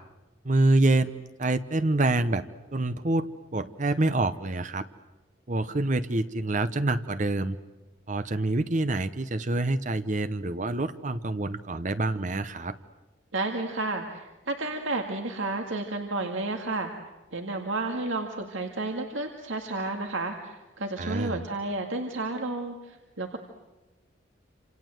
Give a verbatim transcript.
มือเย็นใจเต้นแรงแบบจนพูดบทแทบไม่ออกเลยอะครับกลัวขึ้นเวทีจริงแล้วจะหนักกว่าเดิมพอจะมีวิธีไหนที่จะช่วยให้ใจเย็นหรือว่าลดความกังวลก่อนได้บ้างไหมอะครับได้เลยค่ะอาการแบบนี้นะคะเจอกันบ่อยเลยอะค่ะแนะนำว่าให้ลองฝึกหายใจลึกๆช้าๆนะคะก็จะช่วยให้หัวใจอาอะเต้นช้าลงแล้วก็